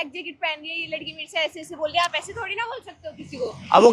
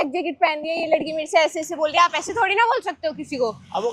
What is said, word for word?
Jacket पहन रही है ये लड़की, मेरे से ऐसे ऐसे बोल रही है। आप ऐसे थोड़ी ना बोल सकते हो किसी को। अब